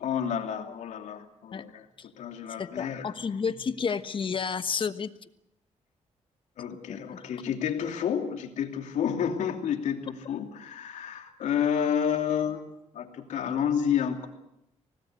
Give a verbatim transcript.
Oh là là, oh là là. Ouais. Ok, tout un je Cet l'avais. antibiotique qui a, qui a sauvé tout. Ok, ok, j'étais tout faux, j'étais tout faux, j'étais tout faux. Euh, en tout cas, allons-y encore.